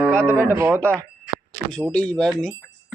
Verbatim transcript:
ਕੱਦ ਬੈਡ ਬਹੁਤ ਆ, ਛੋਟੀ ਜਿਹੀ ਬੈਡ ਨਹੀਂ।